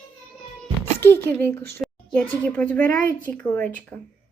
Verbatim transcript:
Скільки він коштує? Я тільки підбираю ці колечка.